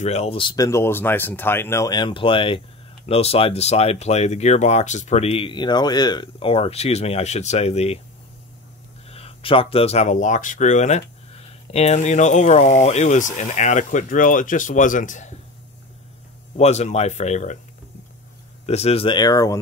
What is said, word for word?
drill. The spindle is nice and tight, no end play, no side-to-side play. The gearbox is pretty, you know, it, or excuse me, I should say the chuck does have a lock screw in it. And, you know, overall, it was an adequate drill. It just wasn't, wasn't my favorite. This is the era when